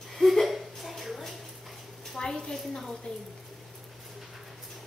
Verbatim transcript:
Is that good? Why are you typing the whole thing?